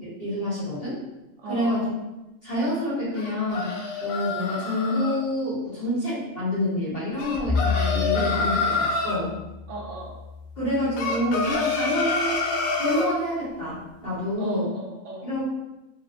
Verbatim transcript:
일 일을 하시거든. 그래 어. 가지고 자연스럽게 그냥 어 뭔가 정보 뭐 정책 만드는 일 막 이런 거에 되게 얘기를 많이 듣게 됐어. 그래 가지고 그냥 당연히 '공무원 해야겠다 나도.' 어어어. 이렇